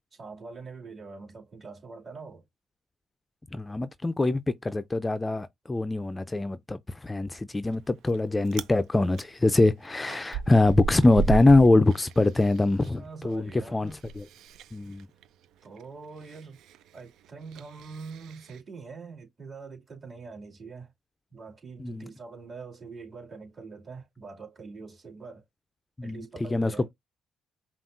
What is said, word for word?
साथ वाले ने भी भेजा हुआ है, मतलब अपनी क्लास में पढ़ता है ना वो। हाँ मतलब तुम कोई भी पिक कर सकते हो, ज़्यादा वो नहीं होना चाहिए, मतलब फैंसी चीज़ें, मतलब थोड़ा जेनरिक टाइप का होना चाहिए, जैसे बुक्स में होता है ना, ओल्ड बुक्स पढ़ते हैं एकदम, हाँ तो समझ उनके गया। फॉन्ट्स वगैरह। हम्म, तो यार आई थिंक हम सेट ही हैं, इतनी ज़्यादा दिक्कत नहीं आनी चाहिए। बाकी जो हम्म, तीसरा बंदा है उसे भी एक बार कनेक्ट कर लेते हैं, बात बात कर लियो उससे एक बार, हम्म, एटलीस्ट पता ठीक है, तो मैं उसको चले।